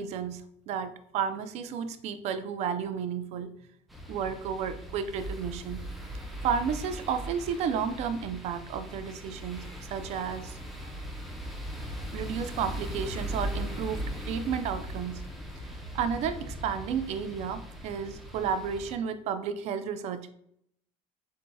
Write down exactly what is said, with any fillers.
reasons that pharmacy suits people who value meaningful work over quick recognition. Pharmacists often see the long term impact of their decisions, such as reduced complications or improved treatment outcomes. Another expanding area is collaboration with public health research